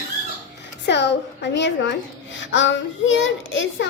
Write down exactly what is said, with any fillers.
So one minute is gone. Um, here is some